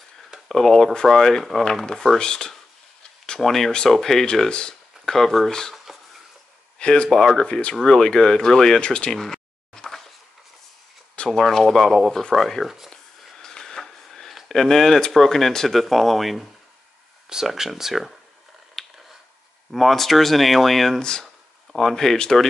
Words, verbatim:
of Oliver Fry. Um, the first twenty or so pages covers his biography. It's really good, really interesting to learn all about Oliver Fry here. And then it's broken into the following sections here. Monsters and Aliens on page thirty.